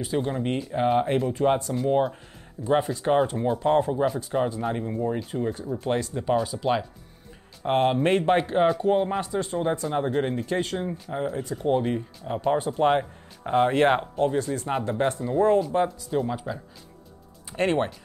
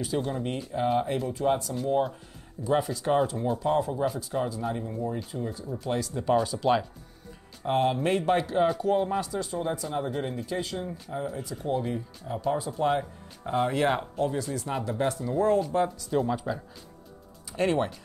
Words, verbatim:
You're still going to be uh, able to add some more graphics cards or more powerful graphics cards and not even worry to replace the power supply. Uh, made by uh, Qualmaster, so that's another good indication. Uh, it's a quality uh, power supply. Uh, yeah, obviously it's not the best in the world, but still much better. Anyway,